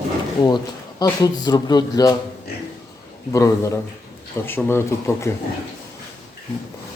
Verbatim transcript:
От. А тут зроблю для бройлера. Так що в мене тут поки